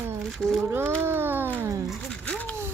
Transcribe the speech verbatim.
구름.